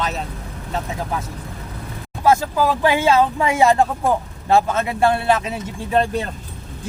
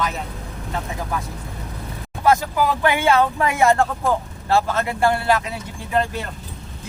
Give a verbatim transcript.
bayan ng taga-Pasig. Pasok po, huwag mahiya, huwag mahiya. Ako po, napakagandang lalaki ng jeepney driver.